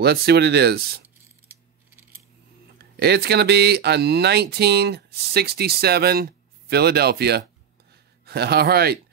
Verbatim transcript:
Let's see what it is. It's going to be a nineteen sixty-seven Philadelphia. All right.